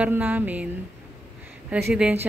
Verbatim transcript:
namin residential